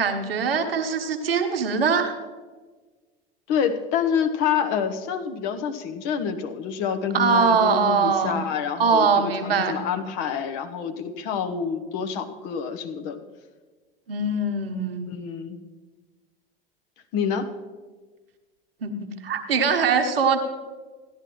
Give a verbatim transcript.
感觉，但是是兼职的。对，但是他呃像是比较像行政那种，就是要跟他沟通一下，然后这哦，个明场地怎么白。安排，然后这个票务多少个什么的。嗯，嗯，你呢？你刚才说